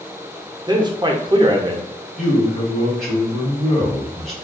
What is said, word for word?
Then it's quite clear, I think. You have watched over well, Mister